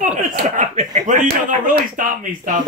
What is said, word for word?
Stop it. But you know, no, really stop me, stop me.